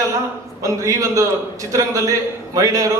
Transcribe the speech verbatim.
ಒಂದು ಈ ಒಂದು ಚಿತ್ರರಂಗದಲ್ಲಿ ಮಹಿಳೆಯರು